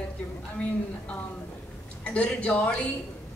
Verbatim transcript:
I mean, um, അതൊരു ജോളി